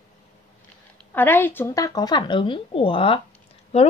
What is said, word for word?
Ở đây chúng ta có phản ứng của group